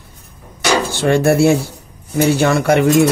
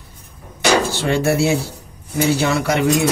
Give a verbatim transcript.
सुन इदा दी मेरी जानकार वीडियो